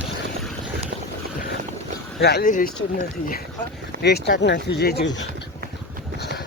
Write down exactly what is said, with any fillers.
ગાડી રિસ્ટાર્ટ નથી રિસ્ટાર્ટ નથી જે જોયું